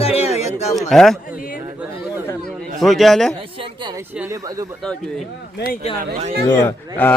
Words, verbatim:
હે શું ક્યાં લે?